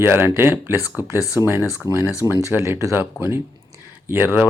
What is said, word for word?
ఇవ్వాలంటే ప్లస్కు plus మైనస్కు minus మంచిగా let తాపుకొని ఎర్ర